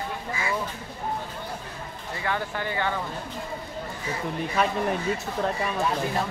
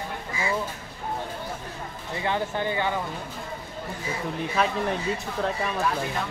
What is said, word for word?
ग्यारह साढ़े ग्यारह होने तो तू लिखा कि नहीं लिख से तेरा क्या मतलब